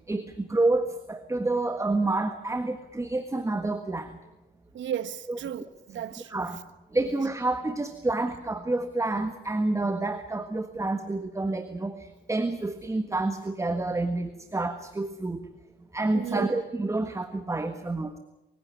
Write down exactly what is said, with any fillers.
It grows to the uh, mud and it creates another plant. Yes, true. That's true. Yeah. Like you have to just plant a couple of plants and uh, that couple of plants will become like, you know, ten, fifteen plants together and it starts to fruit. And suddenly you don't have to buy it from outside.